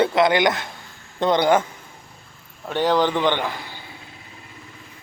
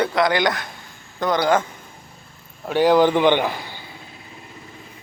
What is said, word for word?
காலையில் இது பாருங்க, அப்படியே வருது பாருங்க.